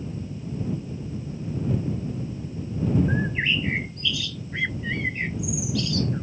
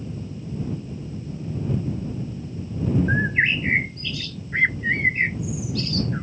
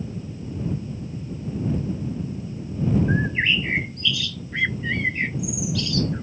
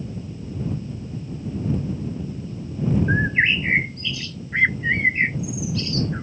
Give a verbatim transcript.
(no speech)